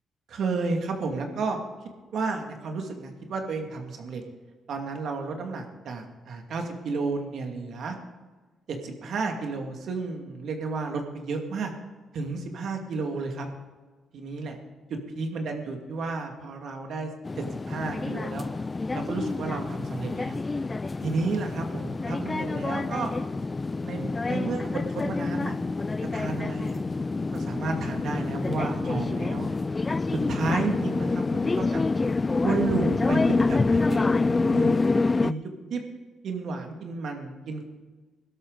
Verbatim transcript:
เคยครับผม แล้วก็คิดว่า ในความรู้สึกนะ คิดว่าตัวเองทำสำเร็จ ตอนนั้นเราลดน้ำหนักจาก อ่า เก้าสิบ กิโลเนี่ย เหลือ เจ็ดสิบห้า กิโล ซึ่งเรียกได้ว่าลดไปเยอะมาก ถึง สิบห้า กิโลเลยครับ ทีนี้แหละจุดพีกมันดันอยู่ที่ว่า พอเราได้ เจ็ดสิบห้า กิโลแล้ว เราก็รู้สึกว่าเราทำสำเร็จ ทีนี้แหละครับ ทำสำเร็จแล้วก็ ใน ในเมื่ออดทนมานานน่ะ จะทานอะไรก็สามารถทานได้นะ เพราะว่าลองแล้ว สุดท้ายจริง ๆ นะครับ ก็จะวนลูปไปเหมือนเดิม กินจุ๊บจิ๊บ กินหวาน กินมัน กิน